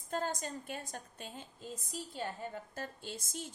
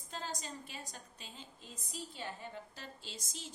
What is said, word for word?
इस तरह से हम कह सकते हैं ए सी क्या है, वेक्टर ए सी